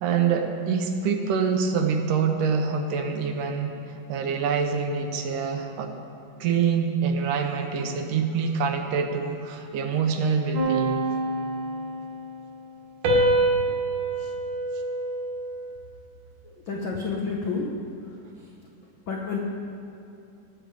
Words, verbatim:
and is people's without uh, them even uh, realizing it's a, a clean environment is uh, deeply connected to emotional well-being. That's absolutely true. But when